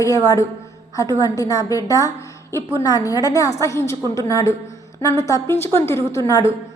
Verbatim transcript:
అడిగేవాడు. అటువంటి నా బిడ్డ ఇప్పుడు నా నీడనే అసహించుకుంటున్నాడు. నన్ను తప్పించుకొని తిరుగుతున్నాడు.